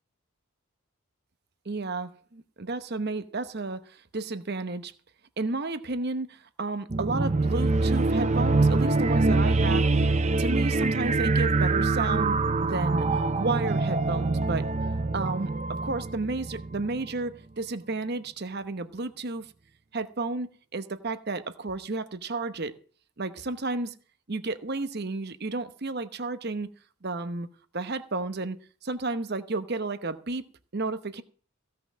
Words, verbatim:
Yeah, that's a ma- that's a disadvantage. In my opinion, um, a lot of Bluetooth headphones, at least the ones that I have, to me sometimes they give better sound than wired headphones. But um, of course, the major the major disadvantage to having a Bluetooth headphone is the fact that, of course, you have to charge it. Like sometimes you get lazy and you, you don't feel like charging the um, the headphones, and sometimes like you'll get a, like a beep notification